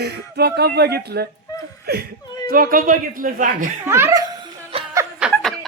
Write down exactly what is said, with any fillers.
तो का बघितलं तो का बघितलं सांग